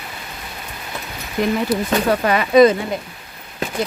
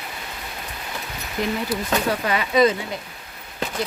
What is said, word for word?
เห็นไหมถุงสีฟ้าๆเออนั่นแหละเก็บ